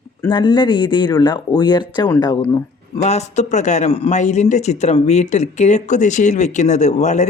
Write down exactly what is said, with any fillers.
നല്ല രീതിയിലുള്ള ഉയർച്ച ഉണ്ടാകുന്നു. വാസ്തുപ്രകാരം മയിലിൻ്റെ ചിത്രം വീട്ടിൽ കിഴക്കു ദിശയിൽ വയ്ക്കുന്നത് വളരെ